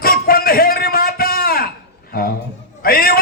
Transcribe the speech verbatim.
ಹೇಳ್ರಿ ಮಾತ